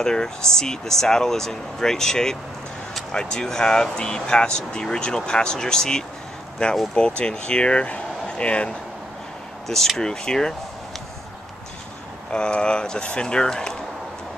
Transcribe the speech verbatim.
Other seat, the saddle is in great shape. I do have the pass the original passenger seat that will bolt in here and this screw here. Uh, the fender